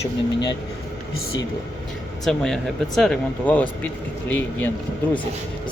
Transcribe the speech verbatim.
щоб не міняти сідло. Це моя ГБЦ ремонтувалась під клієнта. Друзі,